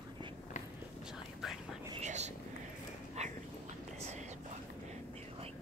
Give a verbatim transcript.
So you pretty much just, I don't know what this is, but maybe like